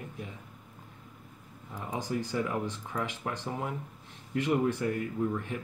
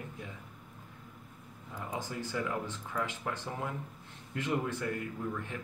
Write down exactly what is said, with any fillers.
Yeah. Uh, also, you said I was crashed by someone. Usually we say we were hit